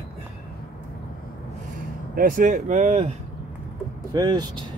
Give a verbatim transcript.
That's it, man. Finished.